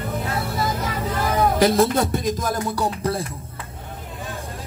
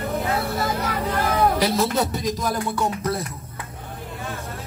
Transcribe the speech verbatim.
El mundo espiritual es muy complejo.